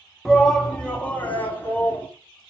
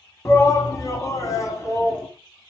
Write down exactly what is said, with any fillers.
from your apple.